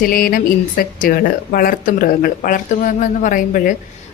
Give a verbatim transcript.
ചിലയിനം ഇൻസെക്റ്റുകൾ, വളർത്തുമൃഗങ്ങൾ വളർത്തുമൃഗങ്ങൾ എന്ന് പറയുമ്പോൾ